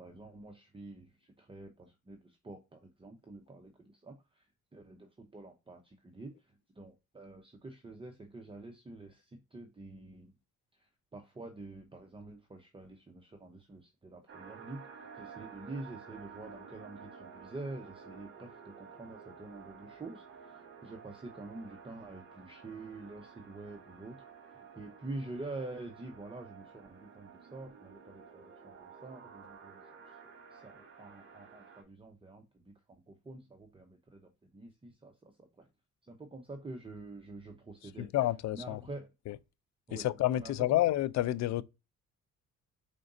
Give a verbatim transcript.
Par exemple, moi, je suis, je suis très passionné de sport, par exemple, pour ne parler que de ça, euh, de football en particulier. Donc, euh, ce que je faisais, c'est que j'allais sur les sites des, parfois de, par exemple, une fois, je suis allé sur, je me suis rendu sur le site de la Première Ligue, j'essayais de lire, j'essayais de voir dans quel arbitre on visait, j'essayais, bref, de comprendre un certain nombre de choses. J'ai passé quand même du temps à éplucher leur site web et autres. Et puis, je leur ai dit, voilà, je me suis rendu compte de ça, vous n'avez pas de traduction comme ça, vous- vous- ça, en, en- en traduisant vers un public francophone, ça vous permettrait d'obtenir ci, ça, ça, ça, bref. C'est un peu comme ça que je, je, je procédais. Super Mais intéressant. après, Ok. Et ça oui, te mais permettait, ça après, va, tu, euh, t'avais des, re-